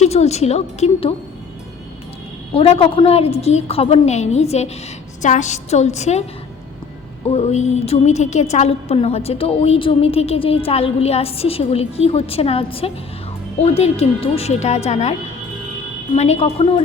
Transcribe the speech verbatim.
চলছিল, কিন্তু ওরা কখনো আর গিয়ে খবর নেয়নি যে চাষ চলছে, ওই জমি থেকে চাল উৎপন্ন হচ্ছে। তো ওই জমি থেকে যে চালগুলি আসছে সেগুলি কি হচ্ছে না হচ্ছে ওদের কিন্তু সেটা জানার মানে কখনো